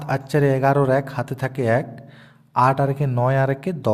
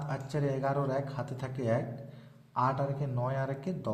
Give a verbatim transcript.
আর চারে এগারোর এক, হাতে থাকে এক, আট আর একে নয় আর একে দশ।